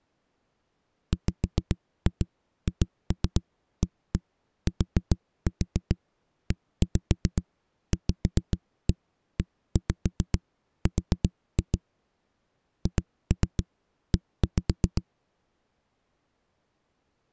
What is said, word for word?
(no speech)